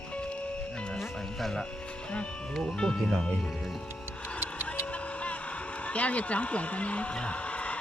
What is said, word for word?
นั่นแหละไปกันละโอ้พวกพี่น้องไอ้แก้วเห็ดสองขวดกันไง